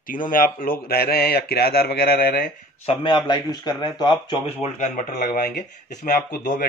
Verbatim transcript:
तीनों में आप लोग रह रहे हैं या किराएदार वगैरह रह रहे हैं, सब में आप लाइट यूज कर रहे हैं, तो आप चौबीस वोल्ट का इन्वर्टर लगवाएंगे। इसमें आपको दो